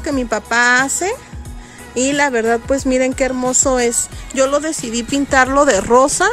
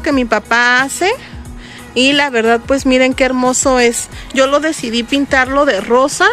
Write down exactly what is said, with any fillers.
que mi papá hace. Y la verdad, pues miren qué hermoso es. Yo lo decidí pintarlo de rosa.